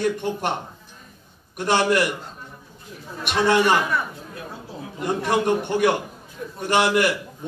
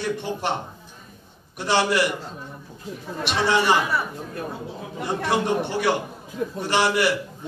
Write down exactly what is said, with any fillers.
폭파, 그 다음에 천안함, 연평도 포격, 그 다음에